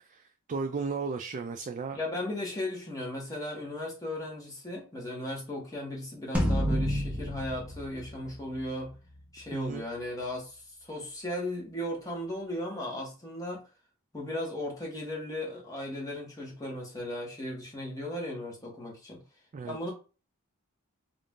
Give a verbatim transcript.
Doygunluğa ulaşıyor mesela. Ya ben bir de şey düşünüyorum. Mesela üniversite öğrencisi, mesela üniversite okuyan birisi biraz daha böyle şehir hayatı yaşamış oluyor. Hı Şey oluyor hı. hani daha sosyal bir ortamda oluyor ama aslında bu biraz orta gelirli ailelerin çocukları mesela şehir dışına gidiyorlar ya üniversite okumak için. Ben Evet. bunu